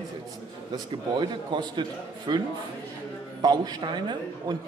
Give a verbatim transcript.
Das Gebäude kostet fünf Bausteine und